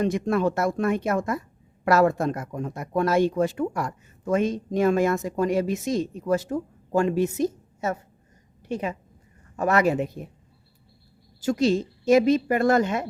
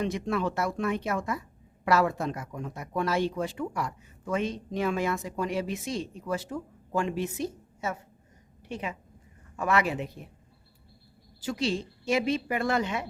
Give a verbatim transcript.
जितना होता है उतना ही क्या होता है, परावर्तन का कोण होता है, कोण आई इक्वल्स टू आर। तो वही नियम है यहाँ से, कोण A B C equals to कोण बी सी एफ। ठीक है, अब आगे देखिए, चूँकि ए बी पैरेलल है